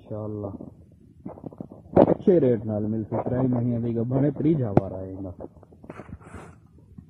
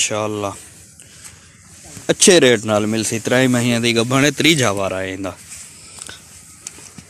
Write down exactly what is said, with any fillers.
इंशाअल्लाह अच्छे रेट नाल मिलसी। त्राई महीने दी गब्बन है, त्री जावार आएंदा।